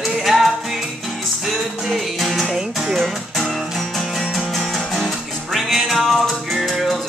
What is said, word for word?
Happy Easter Day. Thank you. He's bringing all the girls